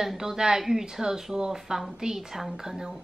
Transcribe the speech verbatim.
人都在预测说房地产可能